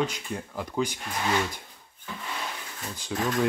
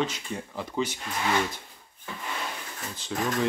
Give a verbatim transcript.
Откосики сделать. Вот Серега